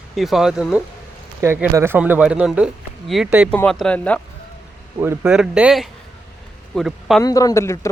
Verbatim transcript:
ഈ ഭാഗത്തുനിന്ന് K K diary ഫാമിൽ വരുന്നുണ്ട്. ഈ ടൈപ്പ് മാത്രമല്ല, ഒരു പെർ ഡേ ഒരു പന്ത്രണ്ട് ലിറ്റർ